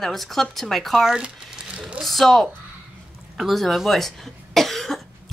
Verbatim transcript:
that was clipped to my card. So I'm losing my voice.